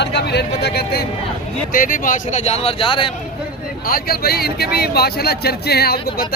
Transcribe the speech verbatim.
का भी रेट पता करते हैं। ये टेडी माशाल्लाह जानवर जा रहे हैं आजकल भाई, इनके भी माशाल्लाह चर्चे हैं, आपको पता